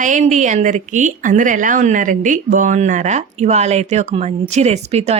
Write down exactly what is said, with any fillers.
Hi అండి అందరికీ, అందరూ ఎలా ఉన్నారండి? బాగున్నారా? ఇవాళ అయితే ఒక మంచి రెసిపీతో